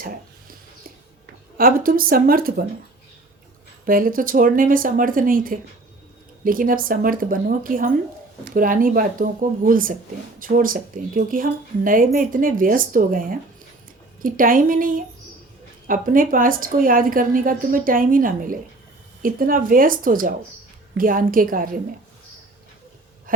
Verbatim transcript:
उठाया। अब तुम समर्थ बनो। पहले तो छोड़ने में समर्थ नहीं थे, लेकिन अब समर्थ बनो कि हम पुरानी बातों को भूल सकते हैं, छोड़ सकते हैं, क्योंकि हम नए में इतने व्यस्त हो गए हैं कि टाइम ही नहीं है। अपने पास्ट को याद करने का तुम्हें टाइम ही ना मिले, इतना व्यस्त हो जाओ ज्ञान के कार्य में।